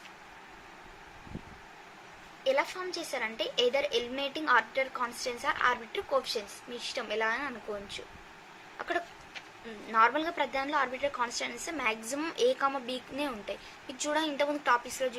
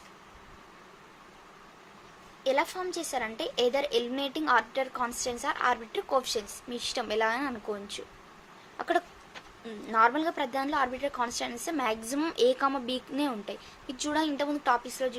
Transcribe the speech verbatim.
ఎలా ఫామ్ చేశారంటే either eliminating arbitrary constants are arbitrary coefficients, మీ ఇష్టం ఎలా అని అనుకోవచ్చు. అక్కడ నార్మల్గా ప్రధానంలో ఆర్బిట్రరీ కాన్స్టెంట్స్ మ్యాక్సిమం ఏ కామ బీనే ఉంటాయి. ఇది చూడ ఇంతకుముందు టాపిక్స్లో